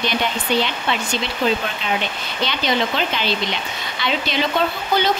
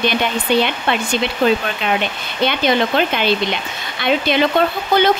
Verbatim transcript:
student আহিছে ইয়াত participate কৰিবৰ কাৰণে এয়া তেওঁলোকৰ গাড়ীবিলাক আৰু তেওঁলোকৰ সকলো